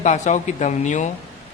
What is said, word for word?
ताशाओं की धमनियों